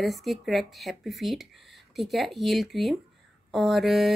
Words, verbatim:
इसकी cracked happy feet, ठीक है, हील क्रीम। और